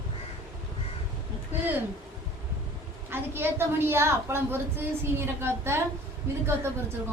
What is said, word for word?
அதுக்கு ஏத்த மணியா அப்பளம் பொரிச்சு சீனியரை காத்த இதுக்கு பொரிச்சிருக்கோம்.